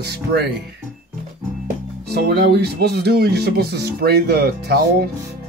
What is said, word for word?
spray. So what now? What you're supposed to do? You're supposed to spray the towel